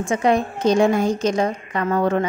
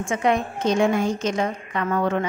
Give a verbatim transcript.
काय केलं नाही केलं कामावरून